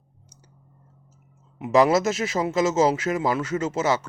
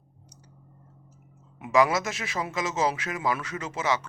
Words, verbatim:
বাংলাদেশের সংখ্যালঘু অংশের মানুষের ওপর আক্রমণ